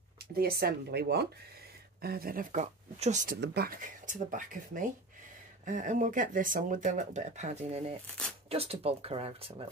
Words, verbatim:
the assembly one uh, that I've got just at the back, to the back of me. Uh, and we'll get this on with a little bit of padding in it, just to bulk her out a little.